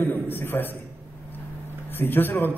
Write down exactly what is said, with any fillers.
Si fue así. Si yo se lo conté